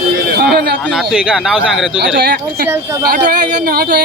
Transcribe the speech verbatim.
नातू आहे का? नाव सांग रे तुझं.